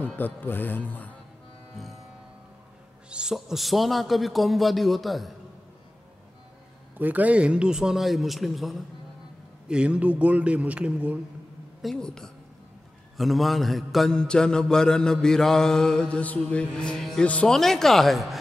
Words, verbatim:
तत्व है हनुमान। सो, सोना कभी कौमवादी होता है? कोई कहे हिंदू सोना ये मुस्लिम सोना, ये हिंदू गोल्ड ये मुस्लिम गोल्ड, नहीं होता। हनुमान है कंचन बरन विराज सुबे, ये सोने का है।